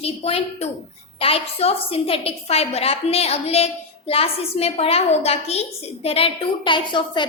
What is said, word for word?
Three point two types of synthetic fibre. आपने अगले classes में पढ़ा होगा कि there are two types of